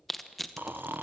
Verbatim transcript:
(no speech)